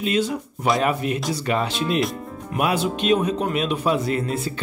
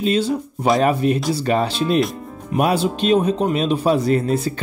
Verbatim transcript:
vai haver desgaste nele. Mas o que eu recomendo fazer nesse caso?